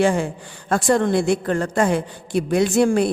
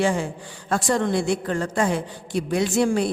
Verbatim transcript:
है। अक्सर उन्हें देखकर लगता है कि बेल्जियम में